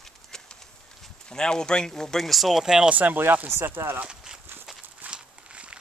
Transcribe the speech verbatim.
And now we'll bring we'll bring the solar panel assembly up and set that up.